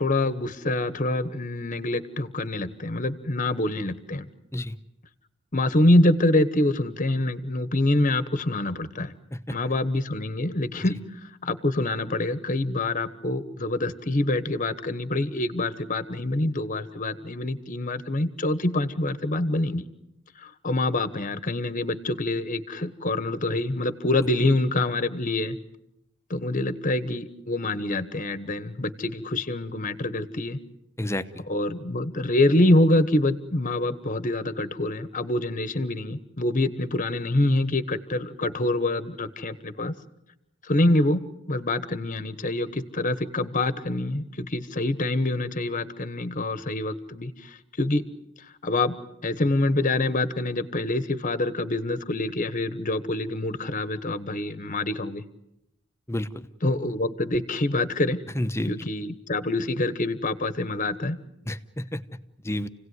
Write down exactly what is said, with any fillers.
थोड़ा गुस्सा, थोड़ा नेग्लेक्ट करने लगते हैं, मतलब ना बोलने लगते हैं। जी। मासूमियत जब तक रहती है वो सुनते हैं, न ओपिनियन में आपको सुनाना पड़ता है। माँ-बाप भी सुनेंगे लेकिन जी। आपको सुनाना पड़ेगा। कई बार आपको ज़बरदस्ती ही बैठ के बात करनी पड़ी। एक बार से बात नहीं बनी, दो बार से बात नहीं बनी, तीन बार से बनी, चौथी पाँचवीं बार से बात बनेगी। और माँ-बाप हैं यार, कहीं न कहीं बच्चों के लिए एक कॉर्नर तो है ही, मतलब पूरा दिल ही उनका हमारे लिए है। तो मुझे लगता है कि वो मान ही जाते हैं एट द एंड, बच्चे की खुशी उनको मैटर करती है। एग्ज़ैक्टली। और बहुत रेयरली होगा कि बच माँ-बाप बहुत ही ज़्यादा कठोर हैं। अब वो जनरेशन भी नहीं है, वो भी इतने पुराने नहीं हैं कि एक कट्टर कठोर वर्ड रखें अपने पास। सुनेंगे वो, बस बात करनी आनी चाहिए और किस तरह से कब बात करनी है, क्योंकि सही टाइम भी होना चाहिए बात करने का और सही वक़्त भी। क्योंकि अब आप ऐसे मोमेंट पे जा रहे हैं बात करने जब पहले से फादर का बिज़नेस को लेके या फिर जॉब को लेके मूड ख़राब है, तो आप भाई मार ही खाओगे। बिल्कुल। तो वक़्त देख के ही बात करें, जी। क्योंकि चापलूसी करके भी पापा से मज़ा आता है। जी।